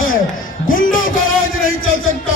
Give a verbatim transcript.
गुंडों का राज नहीं चल सकता।